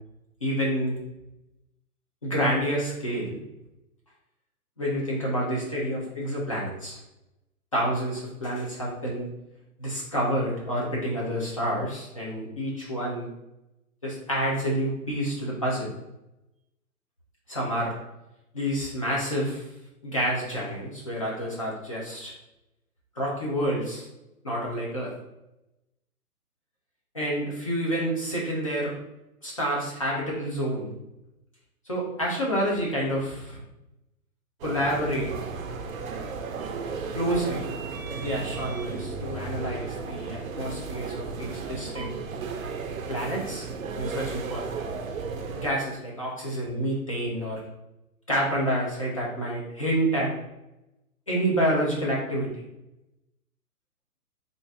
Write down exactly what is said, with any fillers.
even grander scale when you think about the study of exoplanets. Thousands of planets have been discovered orbiting other stars, and each one just adds a new piece to the puzzle. Some are these massive gas giants, where others are just rocky worlds, not unlike Earth. And few even sit in their star's habitable zone. So astrobiology kind of collaborate closely with the astronomers to analyze the atmospheres of these distant planets in searching for gases like oxygen, methane, or carbon dioxide that might hint at any biological activity.